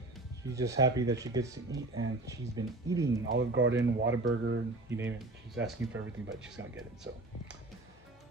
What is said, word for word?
she's just happy that she gets to eat, and she's been eating Olive Garden, Whataburger, you name it. She's asking for everything, but she's gonna get it. So